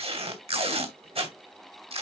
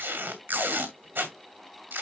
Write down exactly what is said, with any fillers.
(no speech)